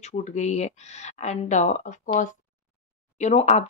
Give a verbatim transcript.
छूट गई है। End of course you know आप